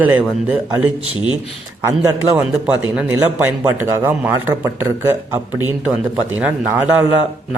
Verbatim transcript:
வந்து அழிச்சு அந்த இடத்துல வந்து பார்த்திங்கன்னா நில பயன்பாட்டுக்காக மாற்றப்பட்டிருக்கு அப்படின்ட்டு வந்து பார்த்திங்கன்னா நாடாள